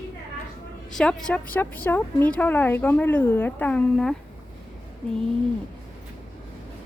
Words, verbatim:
ช็อปช็อปช็อปช็อปมีเท่าไหร่ก็ไม่เหลือตังค์นะนี่